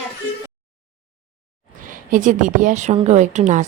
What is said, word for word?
এই যে দিদিয়ার সঙ্গেও একটু নাচ